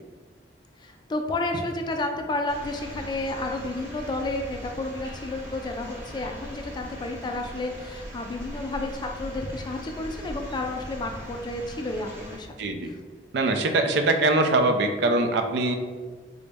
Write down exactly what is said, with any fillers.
তো পরে আসলে যেটা জানতে পারলাম যে সেখানে আরও বিভিন্ন দলের নেতাকর্মীরা ছিল, তো যারা হচ্ছে এখন যেটা জানতে পারি তারা আসলে বিভিন্নভাবে ছাত্রদেরকে সাহায্য করেছেন এবং তারা আসলে মাঠ পর্যায়ে ছিল এই আন্দোলনের জি, সাথে। জি। না, না সেটা সেটা কেন স্বাভাবিক? কারণ আপনি